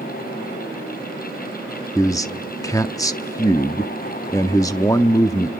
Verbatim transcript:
is Cat's Fugue, and his one movement